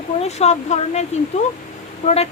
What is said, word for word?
করে সব ধরনের কিন্তু প্রোডাক্ট